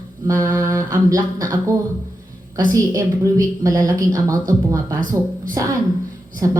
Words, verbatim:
ma-unblock na ako. Kasi every week malalaking amount ang pumapasok. Saan? Sa